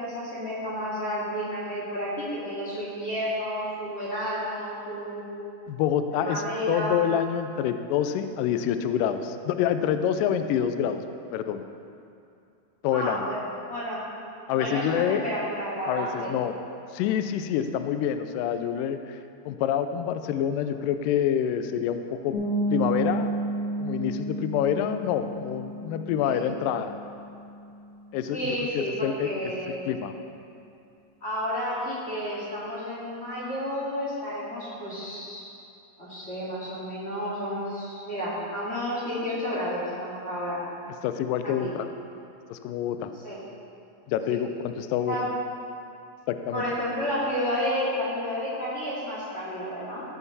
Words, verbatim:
se asemeja más al clima que hay por aquí, que tiene su invierno, su verano, su Bogotá es todo el primavera. año entre doce a dieciocho grados, do- eh, entre doce a veintidós grados, perdón, todo el Ah, año. bueno, bueno, A bueno, veces es una llueve, temperatura a veces agradable. no. Sí, sí, sí, está muy bien. O sea, yo le, comparado con Barcelona, yo creo que sería un poco primavera, como inicios de primavera, no, como una primavera entrada. Eso, yo creo Sí, que ese sí, es el, e- ese es el porque clima. ahora aquí que estamos en mayo estaremos, pues, no sé, más o menos a unos, mira, a unos dieciocho grados estamos ahora Estás igual que aquí. Bogotá. Estás como Bogotá. Sí, Ya te digo sí. cuánto está Bogotá, Claro, por exactamente. ejemplo, la ciudad de, la ciudad de Cali es más cálida, ¿verdad?